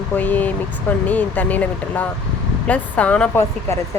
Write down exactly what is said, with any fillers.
போய் மிக்ஸ் பண்ணி தண்ணியில் விட்டுடலாம். ப்ளஸ் சாணப்பாசி கரைச்சல்